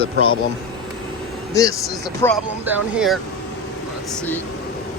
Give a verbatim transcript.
The problem. This is the problem down here. Let's see.